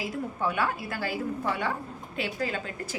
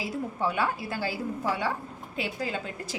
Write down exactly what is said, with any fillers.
ఐదు ముప్పావుల ఈ విధంగా ఐదు ముప్పావుల టేప్తో ఇలా పెట్టి చెక్